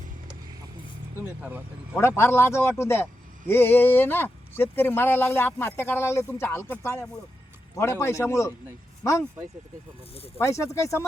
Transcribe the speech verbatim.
तुम्ही ठरवा. थोडं फार लाज वाटून द्या. हे हे ना शेतकरी मारायला लागले, आत्महत्या करायला लागले तुमच्या हलकट चाळ्यामुळं, थोड्या पैशामुळं. मग पैशाचं काही संबंध